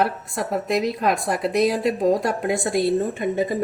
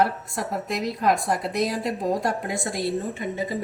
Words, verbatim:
ਸਫ਼ਰ ਤੇ ਵੀ ਖਾ ਸਕਦੇ ਆ ਤੇ ਬਹੁਤ ਆਪਣੇ ਸਰੀਰ ਨੂੰ ਠੰਡਕ